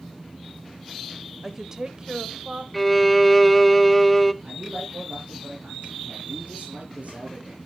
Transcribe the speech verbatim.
I could take care of Fa. I do like what Lucky Boy. Yeah, we just like this out again.